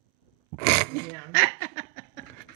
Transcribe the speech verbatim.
Yeah.